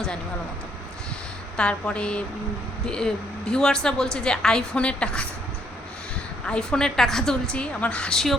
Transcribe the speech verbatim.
জানি ভালো মতো। তারপরে ভিউয়ার্সরা বলছে যে আইফোনের টাকা আইফোনের টাকা তুলছি, আমার হাসিও